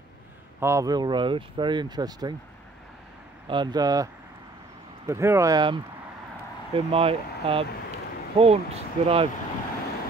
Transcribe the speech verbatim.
Harville Road, very interesting. And uh, but here I am in my uh, haunt that I've